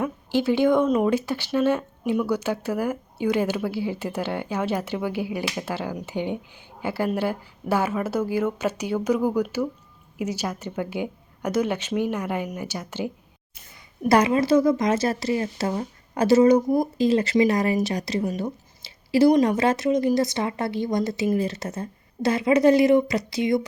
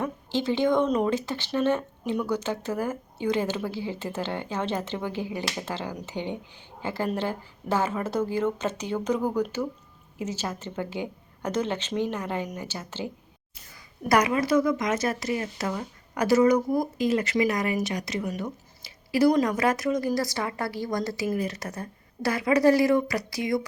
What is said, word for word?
ಈ ವಿಡಿಯೋ ನೋಡಿದ ತಕ್ಷಣ ನಿಮಗೆ ಗೊತ್ತಾಗ್ತದೆ ಇವ್ರು ಎದ್ರ ಬಗ್ಗೆ ಹೇಳ್ತಿದ್ದಾರೆ, ಯಾವ ಜಾತ್ರೆ ಬಗ್ಗೆ ಹೇಳಿಕತ್ತಾರ ಅಂಥೇಳಿ. ಯಾಕಂದ್ರೆ ಧಾರವಾಡದಾಗಿರೋ ಪ್ರತಿಯೊಬ್ಬರಿಗೂ ಗೊತ್ತು ಇದು ಜಾತ್ರೆ ಬಗ್ಗೆ. ಅದು ಲಕ್ಷ್ಮೀನಾರಾಯಣ ಜಾತ್ರೆ. ಧಾರವಾಡದಾಗ ಭಾಳ ಜಾತ್ರೆ ಆಗ್ತಾವೆ, ಅದರೊಳಗೂ ಈ ಲಕ್ಷ್ಮೀನಾರಾಯಣ ಜಾತ್ರೆ ಒಂದು. ಇದು ನವರಾತ್ರಿ ಒಳಗಿಂದ ಸ್ಟಾರ್ಟ್ ಆಗಿ ಒಂದು ತಿಂಗಳು ಇರ್ತದೆ. ಧಾರವಾಡದಲ್ಲಿರೋ ಪ್ರತಿಯೊಬ್ಬ